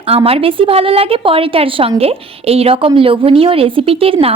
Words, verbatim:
আমার বেশি ভালো লাগে পরোটার সঙ্গে। এই রকম লোভনীয় রেসিপিটির নাম